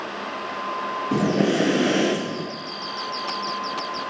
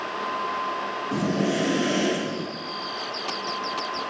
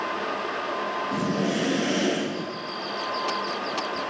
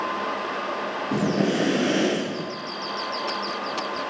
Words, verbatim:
(no speech)